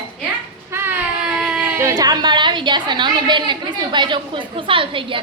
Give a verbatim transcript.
જો જામબાળ આવી ગયા છે ને અનુબેન ને ક્રિશુભાઈ જો ખુશ ખુશાલ થઈ ગયા